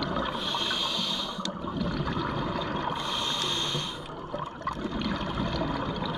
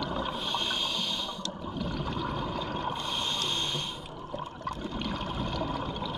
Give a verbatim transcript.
(no speech)